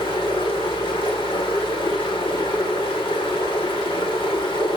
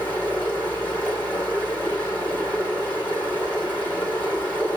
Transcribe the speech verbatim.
(no speech)